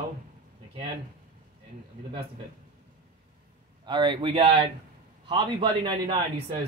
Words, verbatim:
They can, and it'll be the best of it. All right, we got Hobby Buddy ninety-nine. He says,